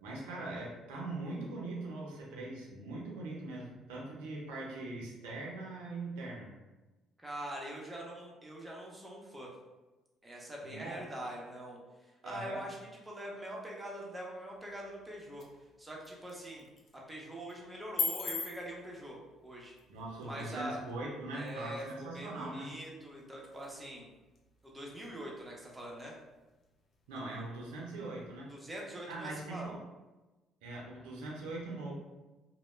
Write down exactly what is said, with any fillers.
Mas, cara, é, tá muito bonito o novo C três, muito bonito mesmo, tanto de parte externa e interna. Cara, eu já não, eu já não sou um fã. Essa é bem a Não? realidade, não. Ah, eu Aham. acho que, tipo, leva a mesma pegada, leva a mesma pegada do Peugeot. Só que, tipo assim, a Peugeot hoje melhorou, eu pegaria um Peugeot hoje. Nossa, o Mas duzentos a, e oito, né? Tá é, ficou bem sensacional, né? bonito, então, tipo assim, o dois mil e oito, né, que você tá falando, né? Não, é o duzentos e oito, né? duzentos e oito Ah, mas mesmo, tem mano. o, é, o duzentos e oito novo.